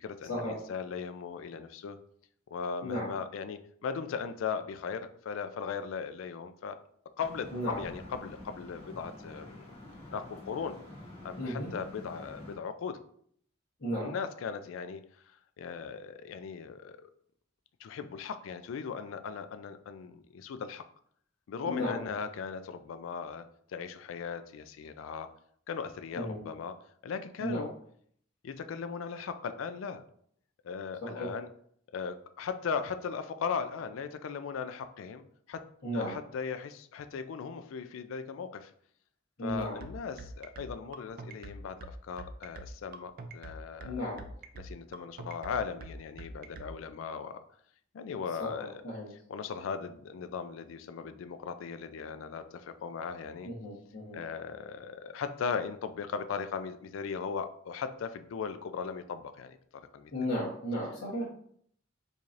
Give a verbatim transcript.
فكرة أن صحيح. الإنسان لا يهمه إلا نفسه، نعم. ومهما يعني ما دمت أنت بخير فلا فالغير لا لا يهم. فقبل قبل نعم. يعني قبل قبل بضعة آمم، نقول قرون، أم حتى اهم. بضع بضع عقود، نعم. الناس كانت يعني آآ، يعني آه، تحب الحق، يعني تريد أن أن أن أن يسود الحق، بالرغم من نعم. أنها كانت ربما تعيش حياة يسيرة، كانوا أثرياء إمم. ربما، لكن كانوا نعم. يتكلمون على الحق. الآن لا. آآ صحيح. الآن آآ حتى حتى الفقراء الآن لا يتكلمون عن حقهم، حت نعم. حتى يحس حتى يكونوا هم في في ذلك الموقف. نعم. فالناس أيضًا مرّرت إليهم بعض الأفكار آآ السامة، آآ نعم. التي نتمنى نشرها عالميًا، يعني بعد العولمة و يعني و صحيح. صحيح. ونشر هذا النظام الذي يسمى بالديمقراطية، الذي أنا لا أتفق معه يعني. اهم. اهم. آآ حتى إن طبّق بطريقة م مثالية، وهو وحتى في الدول الكبرى لم يطبّق يعني بالطريقة المثالية. نعم. نعم. صحيح.